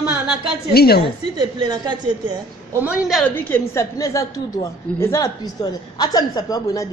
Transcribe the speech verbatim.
S'il te plaît, la carte était. Au moins, il y a le but qui est mis sa punaise à tout droit. Et ça, la pistolet. Attends, mais ça peut pas